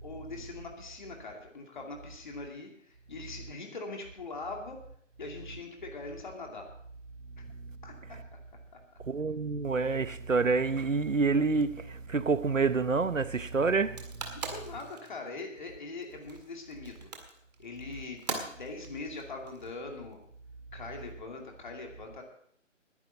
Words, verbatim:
ou descendo na piscina, cara. Eu ficava na piscina ali e ele se, literalmente pulava e a gente tinha que pegar. Ele não sabe nadar. Como é a história? E, e ele ficou com medo não nessa história? Não, nada, cara. Ele, ele é muito destemido. Ele, dez meses já tava andando, cai, levanta, cai, levanta.